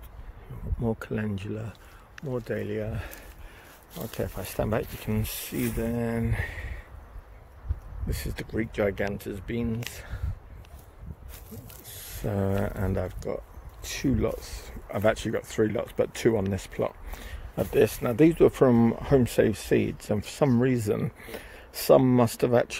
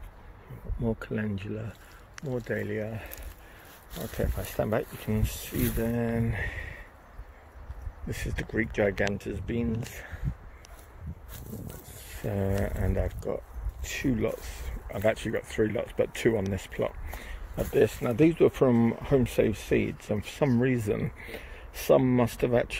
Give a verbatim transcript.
More calendula, more dahlia. Okay, if I stand back, you can see then. This is the Greek Gigantes beans. So, and I've got two lots. I've actually got three lots, but two on this plot of this. Now, these were from Home Save Seeds, and for some reason, some must have actually